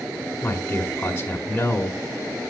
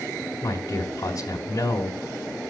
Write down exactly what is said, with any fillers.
My dear Potsdam, no.